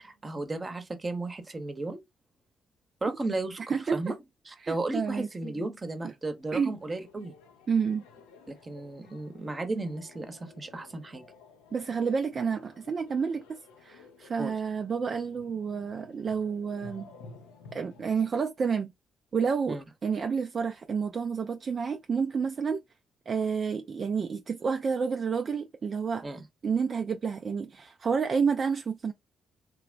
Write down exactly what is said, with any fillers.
أهو ده بقى عارفة كام واحد في المليون؟ رقم لا يُذكر فاهمة؟ لو هاقول لِك واحد في فاهماكِ. المليون فده م ده ده رقم قليل أوي. إمم. لكن م معادن الناس للأسف مش أحسن حاجة. بس خلّي بالِك أنا استني أكمّل لِك بس، قولي. فبابا قال له لو آمم يعني خلاص تمام، ولو إمم. يعني قبل الفرح الموضوع ما ضبطش معاك ممكن مثلًا آآ يعني يتفقوها كده راجل لراجل، اللي هو إمم. إن أنت هتجيب لها، يعني حوار القايمة ده أنا مش مقتنعة